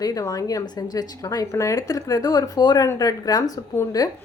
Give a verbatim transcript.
இதை வாங்கி நம்ம செஞ்சு வச்சுக்கலாம். இப்போ நான் எடுத்துருக்கிறது ஒரு ஃபோர் ஹண்ட்ரட் கிராம்ஸ் பூண்டு.